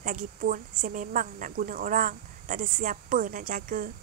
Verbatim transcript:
Lagipun saya memang nak guna orang, tak ada siapa nak jaga.